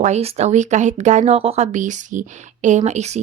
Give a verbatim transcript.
twice a week kahit gaano ako ka-busy, eh maisip